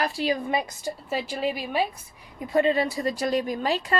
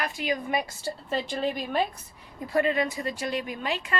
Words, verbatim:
After you've mixed the jalebi mix, you put it into the jalebi maker.